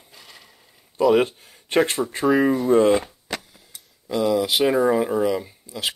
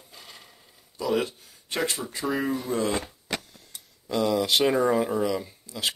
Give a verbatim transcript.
That's all it is. Checks for true uh, uh, center on, or um, a